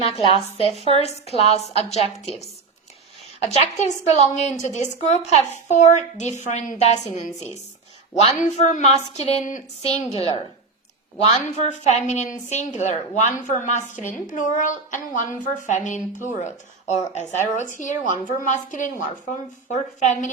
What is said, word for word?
Prima classe, first class adjectives. Adjectives belonging to this group have four different desinencies. One for masculine singular, one for feminine singular, one for masculine plural, and one for feminine plural. Or as I wrote here, one for masculine, one for, for feminine.